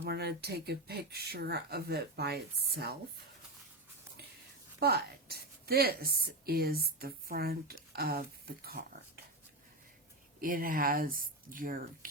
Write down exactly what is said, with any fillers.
I'm going to take a picture of it by itself. But this is the front of the card. It has your